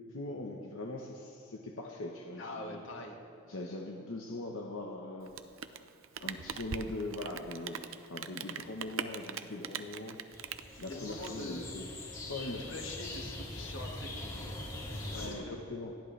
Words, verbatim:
Moi, on- vraiment, c'est- c'était parfait, tu vois. Ah ouais, J'ai- pareil. j'a- J'avais besoin d'avoir un, un petit moment de, voilà, de, enfin, de, de grands moments avec des grands moments. La Des première moments semaine, elle était de, de folle. lâcher, de se focus sur un truc. Ouais, exactement.